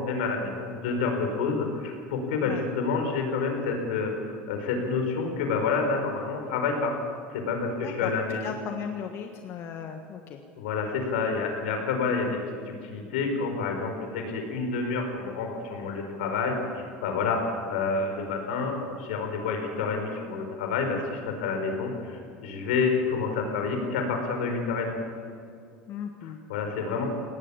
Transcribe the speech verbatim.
de d'heures de pause pour que, bah, justement, j'ai quand même cette, heu heu, cette notion que, bah, voilà, là, normalement, on travaille pas. C'est pas parce que je suis à D'accord, la tu gardes quand maison. même le rythme, heu, OK. Voilà, c'est ça et a et après, voilà, il y a des petites subtilités quand, par exemple, je sais que j'ai une demi heure pour rentrer sur mon lieu de travail, bah, voilà, heu, le matin, j'ai rendez-vous à huit heures trente sur mon lieu de travail, bah, si je reste à la maison, je vais commencer à travailler qu'à partir de huit heures trente. Mmh mh. Voilà, c'est vraiment